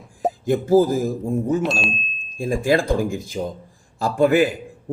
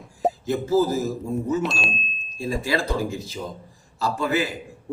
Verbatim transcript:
எப்போது உன் உள்மனம் என்னை தேடத் தொடங்கிடுச்சோ அப்போவே